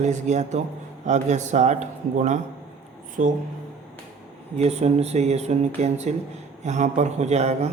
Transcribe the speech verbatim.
चालीस गया तो आ गया साठ गुणा सौ, ये शून्य से ये शून्य कैंसिल, यहाँ पर हो जाएगा